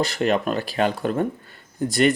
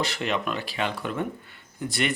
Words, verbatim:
অবশ্যই আপনারা খেয়াল করবেন যে